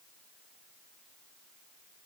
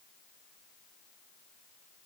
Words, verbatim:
(no speech)